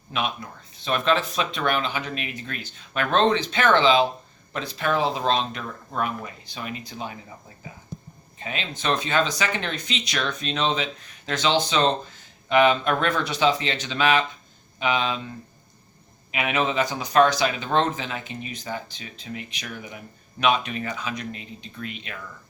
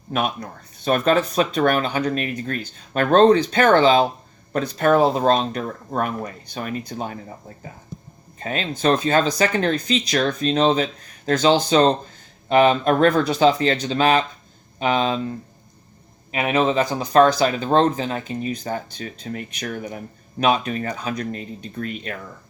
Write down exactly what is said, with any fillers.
not north. So I've got it flipped around one hundred eighty degrees. My road is parallel, but it's parallel the wrong wrong way. So I need to line it up like that. Okay, and so if you have a secondary feature, if you know that there's also um, a river just off the edge of the map, um, and I know that that's on the far side of the road, then I can use that to, to make sure that I'm not doing that one hundred eighty degree error.